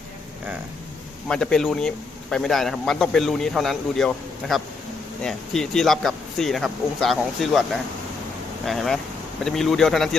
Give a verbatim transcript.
อ่ามันจะเป็นรูนี้ไปไม่ได้นะครับมันต้องเป็นรูนี้เท่านั้นรูเดียวนะครับเนี่ยที่ที่รับกับซี่นะครับองศาของซี่ลวดนะเห็นไหมมันจะมีรูเดียวเท่านั้นที่